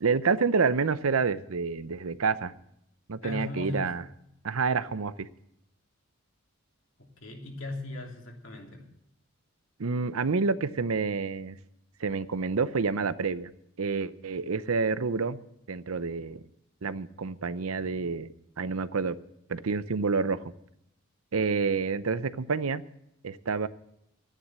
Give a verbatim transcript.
El call center al menos era desde, desde casa. No Era tenía que home ir office. a... Ajá, era home office. Ok, ¿y qué hacías exactamente? Mm, a mí lo que se me, se me encomendó fue llamada previa. Eh, eh, ese rubro dentro de la m- compañía de... Ay, no me acuerdo, pero tiene un símbolo rojo. Eh, dentro de esa compañía estaba